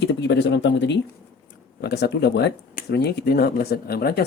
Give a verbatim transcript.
kita pergi pada soalan pertama tadi. Langkah satu dah buat. Seterusnya kita nak merancang